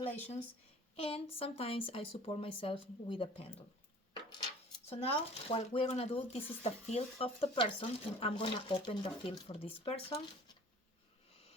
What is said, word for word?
relations, and sometimes I support myself with a pendulum. So now what we're gonna do, this is the field of the person, and I'm gonna open the field for this person.